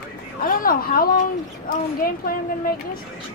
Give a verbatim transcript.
I don't know how long um, gameplay I'm gonna make this.